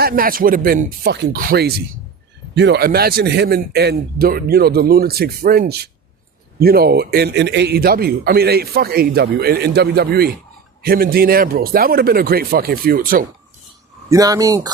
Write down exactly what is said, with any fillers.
That match would have been fucking crazy. You know, imagine him and, and the, you know, the Lunatic Fringe, you know, in, in A E W. I mean, a, fuck A E W, in, in W W E. Him and Dean Ambrose. That would have been a great fucking feud. So, you know what I mean?